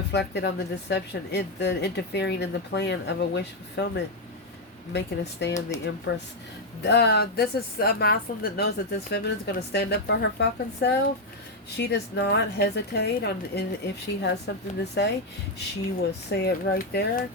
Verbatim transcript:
reflected on the deception, in the interfering in the plan of a wish fulfillment, making a stand, the Empress. Uh, this is a Muslim that knows that this feminine is going to stand up for her fucking self. She does not hesitate on in, if she has something to say. She will say it right there.